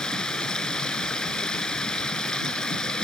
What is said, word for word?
(no speech)